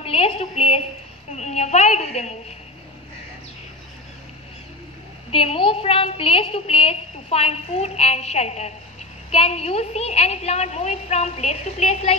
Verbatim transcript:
place to place. Why do they move? They move from place to place to find food and shelter. Can you see any plant moving from place to place like